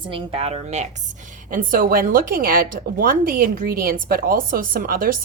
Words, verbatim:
seasoning batter mix. And so when looking at one, the ingredients, but also some other